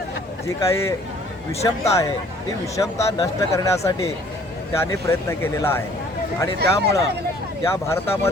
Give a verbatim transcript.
जी काही विषमता आहे ती विषमता नष्ट करण्यासाठी त्यांनी प्रयत्न केलेला आहे आणि त्यामुळं या भारतामध्ये